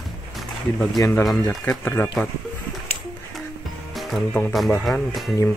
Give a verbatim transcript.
Di bagian dalam jaket terdapat kantong tambahan untuk menyimpan